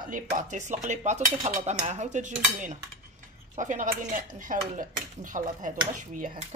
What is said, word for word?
لي باط تيسلق لي باط وتيخلطها معاها وتتجي زوينه. صافي انا غادي نحاول نخلط هادو غير شويه هكا